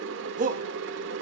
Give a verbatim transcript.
Bu